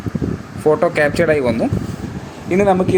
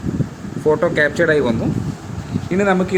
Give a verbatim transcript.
Photo ക്യാപ്ചേർഡായി വന്നു. ഇനി നമുക്ക്